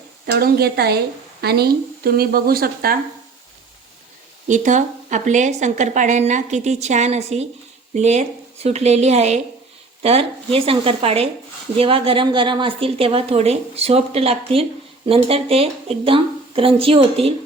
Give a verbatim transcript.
तळून घेत आहे आणि तुम्ही बघू शकता इथं आपले शंकरपाड्यांना किती छान अशी लेअर सुटलेली आहे। तर हे शंकरपाडे जेव्हा गरम गरम असतील तेव्हा थोडे सॉफ्ट लागतील, नंतर ते एकदम क्रंची होतील।